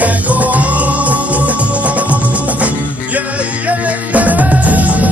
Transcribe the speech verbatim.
Go on. Yeah, yeah, yeah.